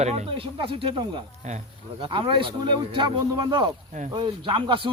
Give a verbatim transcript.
এইসব গাছ উঠে আমরা স্কুলে উঠা বন্ধু বান্ধব ওই জাম গাছ